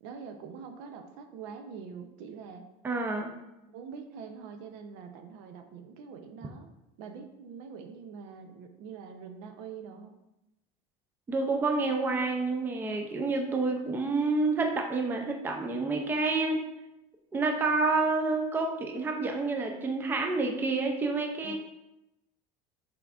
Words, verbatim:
đó giờ cũng không có đọc sách quá nhiều, chỉ là À, muốn biết thêm thôi cho nên là tạm thời đọc những cái quyển đó. Bà biết mấy quyển như mà như là Rừng Na Uy đồ không? tôi cũng có nghe qua nhưng mà kiểu như tôi cũng thích đọc, nhưng mà thích đọc những mấy cái nó có cốt truyện hấp dẫn như là trinh thám này kia, chứ mấy Ừ. cái